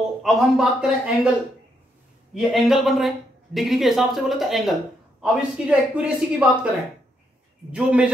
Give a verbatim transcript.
तो अब हम बात करें एंगल, ये एंगल बन रहे हैं डिग्री के हिसाब से बोले तो एंगल। अब इसकी जो एक्यूरेसी की बात करें, जो मेजर